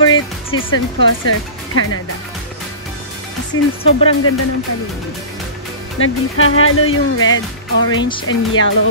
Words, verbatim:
Favorite season ko sa Canada. Kasi sobrang ganda ng paligid. Naghahalo yung red, orange, and yellow